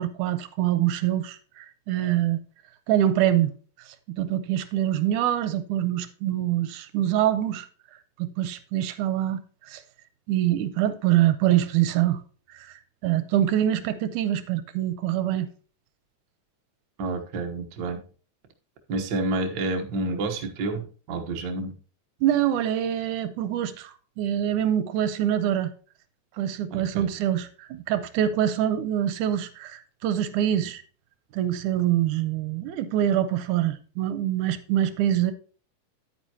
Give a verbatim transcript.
quadros com alguns selos, uh, ganham prémio. Então estou aqui a escolher os melhores, a pôr nos, nos, nos álbuns, para depois poder chegar lá e, e pronto, pôr, a, pôr em exposição. Uh, estou um bocadinho na expectativa, espero que corra bem. Ok, muito bem. Mas isso é, mai- é um negócio teu, algo do género? Não, olha, é por gosto, é, é mesmo colecionadora, coleção, coleção de Ok. selos. Acabo por ter coleção, eh, selos de todos os países. Tenho selos eh, pela Europa fora, ma- mais, mais países. da-